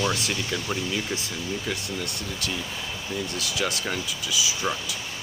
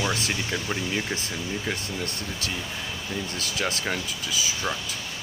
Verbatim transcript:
more acidic and putting mucus, and mucus and acidity means it's just going to destruct